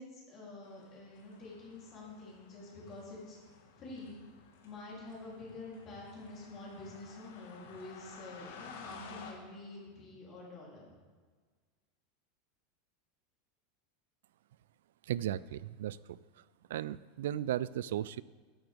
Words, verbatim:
It's, uh, uh, you know, taking something just because it's free might have a bigger impact on a small business owner who is uh, you know, counting every rupee or dollar. Exactly, that's true. And then there is the social